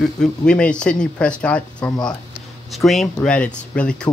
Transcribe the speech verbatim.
we made Sidney Prescott from uh, Scream Reddit's really cool.